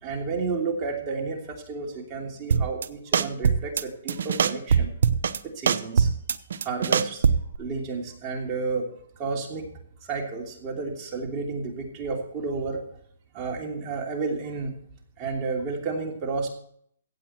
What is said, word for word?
And when you look at the Indian festivals, you can see how each one reflects a deeper connection with seasons, harvests, legends, and uh, cosmic cycles. Whether it's celebrating the victory of good over uh, in uh, evil in and uh, welcoming prosperity